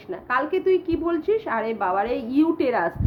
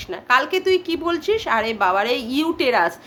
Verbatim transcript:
না। কালকে তুই কি বলছিস? আরে বাবারে ইউটেরাস,